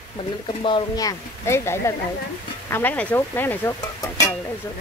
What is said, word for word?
Mình lên combo luôn nha. Ý để lên này. Không lấy cái này xuống, lấy cái này xuống. Từ từ lấy cái này xuống.